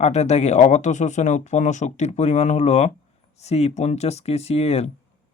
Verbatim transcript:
আটের দাগে অবাত শোষণে উৎপন্ন শক্তির পরিমাণ হলো সি পঞ্চাশ কেসিএল।